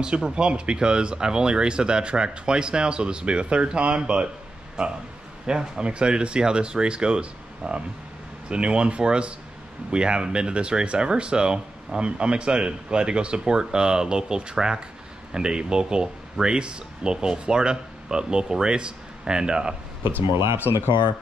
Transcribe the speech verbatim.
I'm super pumped because I've only raced at that track twice now, so this will be the third time, but um, yeah, I'm excited to see how this race goes. Um, it's a new one for us. We haven't been to this race ever, so I'm, I'm excited. Glad to go support a local track and a local race, local Florida, but local race, and uh, put some more laps on the car.